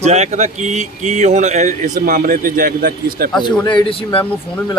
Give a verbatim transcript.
Jack ਦਾ ਕੀ ਕੀ ਹੁਣ ਇਸ ਮਾਮਲੇ ਤੇ ਜੈਕ ਦਾ ਕੀ ਸਟੈਪ? ਅਸੀਂ ਹੁਣੇ ਏਡੀਸੀ ਮੈਮ ਨੂੰ ਫੋਨ